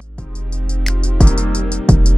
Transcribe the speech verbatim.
(no speech)